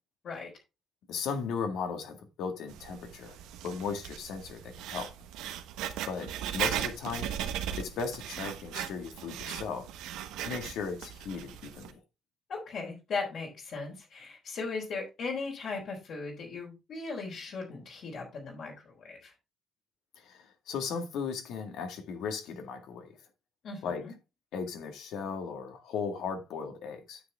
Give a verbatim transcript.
Right. Some newer models have a built-in temperature or moisture sensor that can help, but most of the time, it's best to check and stir your food yourself to make sure it's heated evenly. Okay, that makes sense. So, is there any type of food that you really shouldn't heat up in the microwave? So some foods can actually be risky to microwave, like Hmm. eggs in their shell or whole hard-boiled eggs.